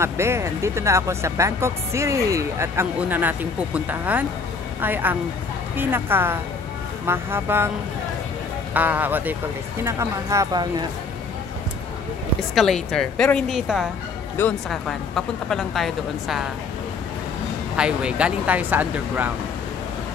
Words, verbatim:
Ben, dito na ako sa Bangkok City at ang una nating pupuntahan ay ang pinaka mahabang uh, what do you call this? Pinaka mahabang uh, escalator. Pero hindi ito ah. Doon sa kapan. Papunta pa lang tayo doon sa highway. Galing tayo sa underground.